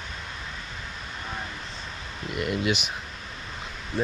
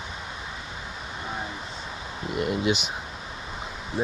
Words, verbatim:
Nice. Yeah, and just